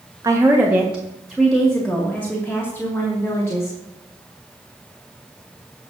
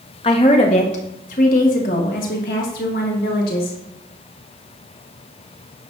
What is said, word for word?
I heard of it three days ago as we passed through one of the villages.